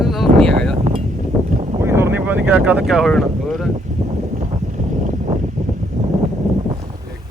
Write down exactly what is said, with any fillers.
ਨਹੀਂ ਹੈਗਾ ਕੋਈ ਹੋਰ ਨਹੀਂ ਪਤਾ ਨਹੀਂ ਕਿਆ ਕਦ ਕਿਆ ਹੋ ਜਾਣਾ ਹੋਰ